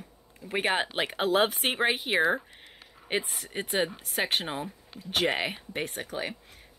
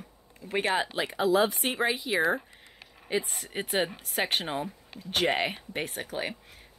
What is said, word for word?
we got like a love seat right here. It's, it's a sectional J, basically.